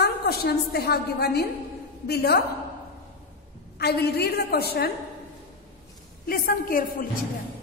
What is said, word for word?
Some questions they have given in below. I will read the question. Listen carefully, children.